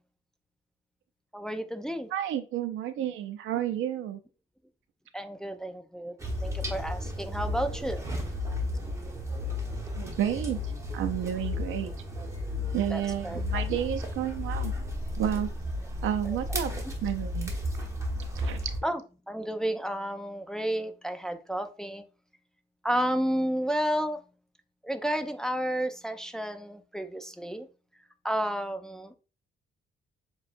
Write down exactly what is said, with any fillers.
How are you today? Hi, good morning. How are you? I'm good, I'm good. Thank you for asking. How about you? Great. I'm doing great. That's And my perfect. day is going well. Well, um, what's up, by the way? Oh, I'm doing um great. I had coffee. Um, well, regarding our session previously, um,